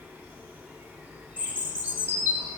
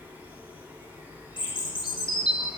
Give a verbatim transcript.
(no speech)